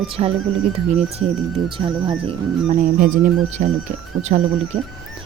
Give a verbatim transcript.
উচ্ছে আলুগুলিকে ধুয়ে নিচ্ছি, এদিক দিয়ে উচ্ছে আলু ভাজি মানে ভেজে নেব উচ্ছে আলুকে উচ্ছে আলুগুলিকে